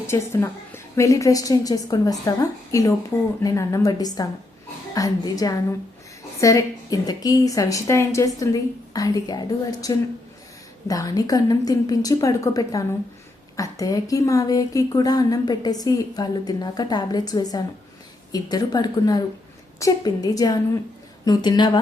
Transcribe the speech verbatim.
చేస్తున్నా, వెళ్ళి dress change చేసుకొని వస్తావా? ఈలోపు నేను అన్నం వడ్డిస్తాను అంది జాను. సరే, ఇంతకీ సవిషిత ఏం చేస్తుంది అడిగాడు అర్జున్. దానికి అన్నం తినిపించి పడుకోబెట్టాను. అత్తయ్యకి మావయ్యకి కూడా అన్నం పెట్టేసి వాళ్ళు తిన్నాక టాబ్లెట్స్ వేశాను. ఇద్దరు పడుకున్నారు చెప్పింది జాను. నువ్వు తిన్నావా